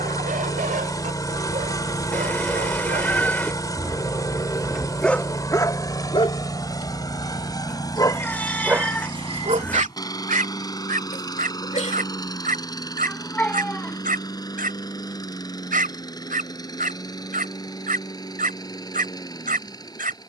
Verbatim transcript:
(no speech)